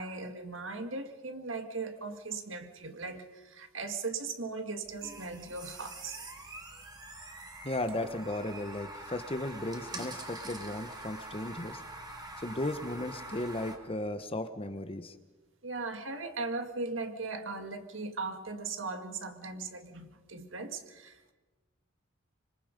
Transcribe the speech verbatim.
I reminded him like uh, of his nephew. Like, as such a small gestures melt your hearts. Yeah, that's adorable. Like festival brings unexpected warmth from strangers. So those moments stay like uh, soft memories. Yeah, have you ever feel like a uh, lucky after the solving sometimes like a difference?